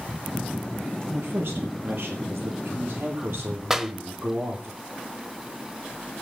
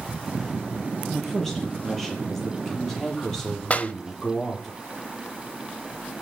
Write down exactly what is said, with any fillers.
My first impression was that the cantankerous old lady would go off